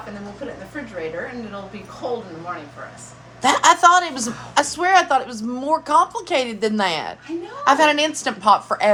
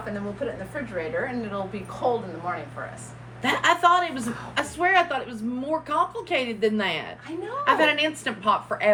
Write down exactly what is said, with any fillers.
and then we'll put it in the refrigerator, and it'll be cold in the morning for us. That, I thought it was, I swear I thought it was more complicated than that. I know. I've had an Instant Pot forever.